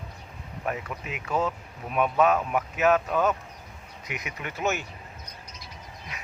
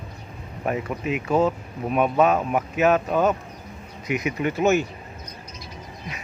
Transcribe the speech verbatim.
Paikot-ikot, bumaba, umakyat, up, sisi tuloy-tuloy.